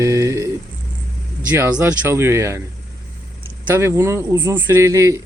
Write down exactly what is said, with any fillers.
cihazlar çalıyor yani. Tabii bunun uzun süreli